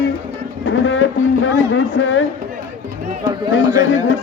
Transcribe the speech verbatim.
তিনজনই ঘুরছে তিনজনই ঘুরছে